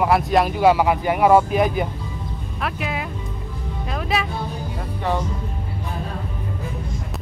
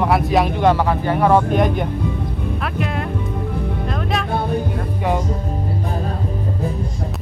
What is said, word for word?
Makan siang juga, makan siangnya roti aja. Oke. Okay. Ya udah. Let's go.